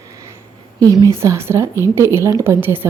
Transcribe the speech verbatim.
ఈమె సహస్ర ఏంటి ఇలాంటి పని చేసావు?